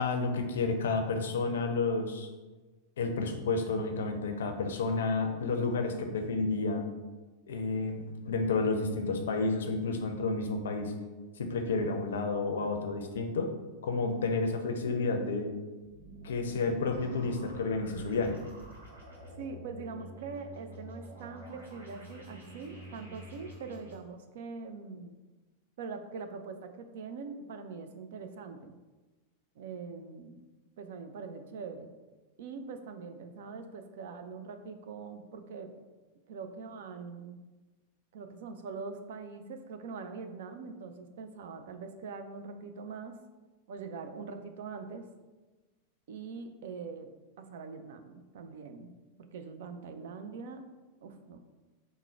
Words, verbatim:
a lo que quiere cada persona, los, el presupuesto, lógicamente, de cada persona, los lugares que preferiría eh, dentro de los distintos países o incluso dentro del mismo país, si prefiere ir a un lado o a otro distinto, como tener esa flexibilidad de que sea el propio turista el que organice su viaje. Sí, pues digamos que este no es tan flexible así, así, tanto así, pero digamos que, mm, pero la, que la propuesta que tienen para mí es interesante. Eh, pues a mí me parece chévere. Y pues también pensaba después quedarme un ratico, porque creo que van, creo que son solo dos países, creo que no van a Vietnam, entonces pensaba tal vez quedarme un ratito más o llegar un ratito antes y eh, pasar a Vietnam también, porque ellos van a Tailandia, uf, no.